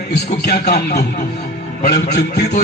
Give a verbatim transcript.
इसको क्या काम दूं, बड़े चिंतित हो